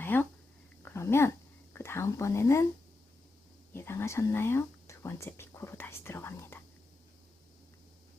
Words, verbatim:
그러면 그 다음번에는 예상하셨나요? 두 번째 피코로 다시 들어갑니다.